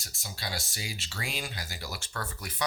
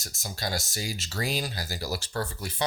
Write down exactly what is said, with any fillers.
some kind of sage green. I think it looks perfectly fine.